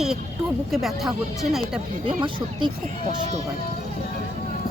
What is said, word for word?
একটু বুকে ব্যথা হচ্ছে না এটা ভেবে আমার সত্যিই খুব কষ্ট হয়,